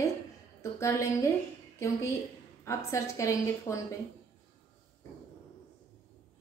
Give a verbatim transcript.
तो कर लेंगे, क्योंकि आप सर्च करेंगे फ़ोन पे।